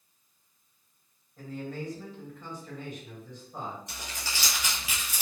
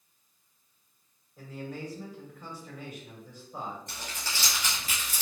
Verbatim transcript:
In the amazement and consternation of this thought,